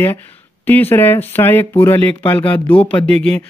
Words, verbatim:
तीसरा है सहायक पूर्व लेखपाल का दो पद दिए गए,